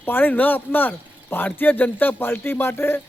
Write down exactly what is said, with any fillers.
પાણી ન આપનાર ભારતીય જનતા પાર્ટી માટે